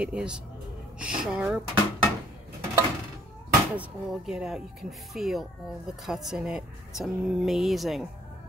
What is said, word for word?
It is sharp as all get out. You can feel all the cuts in it. It's amazing.